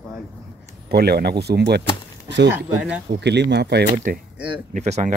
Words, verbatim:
Pole, wanakusumbua tu. So ukilima hapa yote ni pesa ngapi?